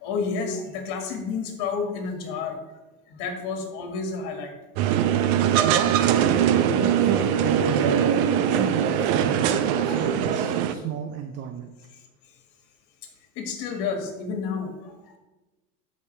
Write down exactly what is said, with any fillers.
Oh yes, the classic bean sprout in a jar. That was always a highlight. It felt so small and dormant. It still does, even now.